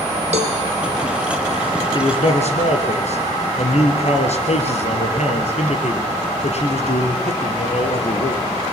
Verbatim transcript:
It was but a small place. A new calloused places on her hands indicated that she was doing cooking and all other work.